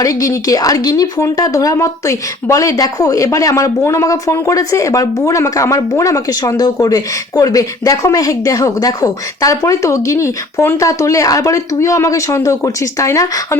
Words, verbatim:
আরে গিনিকে। আর গিনি ফোনটা ধরা মাত্রই বলে দেখো এবারে আমার বোন আমাকে ফোন করেছে, এবার বোন আমাকে আমার বোন আমাকে সন্দেহ করবে করবে দেখো মেহেক দেখো দেখো। তারপরে তো গিনি ফোনটা তোলে আর বলে তুইও আমাকে সন্দেহ করছিস তাই না, আমি